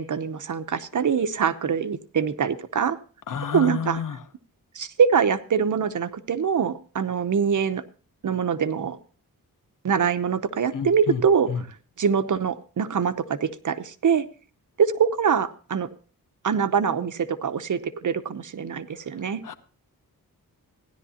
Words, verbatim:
イベントにも参加したり、サークル行ってみたりとか、多分なんか、ああ。市がやってるものじゃなくても、あの、民営ののものでも、習い物とかやってみうんうんうると、ん。地元の仲間とかできたりして、で、そこから、あの、穴場なお店とか教えてくれるかもしれないですよね。